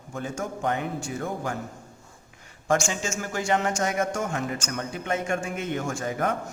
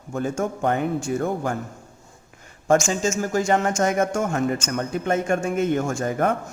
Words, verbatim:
बोले तो point zero one. Percentage में कोई जानना चाहेगा तो हंड्रेड से मल्टीप्लाई कर देंगे, ये हो जाएगा